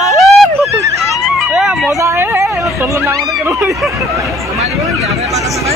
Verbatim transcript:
মজা